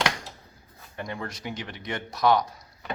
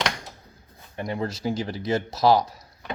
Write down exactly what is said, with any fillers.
And then we're just going to give it a good pop.